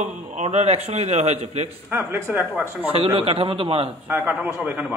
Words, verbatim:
order একসঙ্গে দেওয়া হয়েছে ফ্লেক্স, হ্যাঁ ফ্লেক্সের একটা একসঙ্গে অর্ডার, সেগুলো কাঠামো তো মারা হচ্ছে, হ্যাঁ কাঠামো সব এখানে